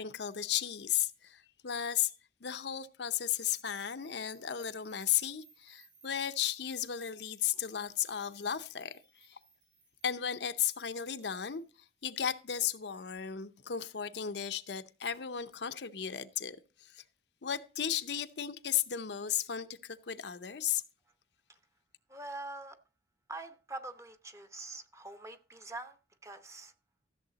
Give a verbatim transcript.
sprinkle the cheese. Plus, the whole process is fun and a little messy, which usually leads to lots of laughter. And when it's finally done, you get this warm, comforting dish that everyone contributed to. What dish do you think is the most fun to cook with others? Well, I'd probably choose homemade pizza because